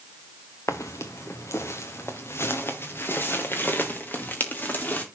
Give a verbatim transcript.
(no speech)